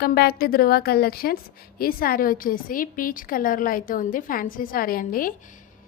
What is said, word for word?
Welcome back to Dhruva collections. ఈ sorry వచ్చేసి peach కలర్లో అయితే ఉంది, ఫ్యాన్సీ సారీ అండి।